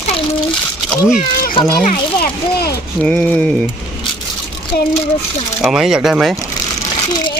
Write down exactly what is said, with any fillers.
ใส่มืออุ้ยอะไรหลายแบบด้วยเออเป็นรูปสวยเอาไหมอยากได้ไหม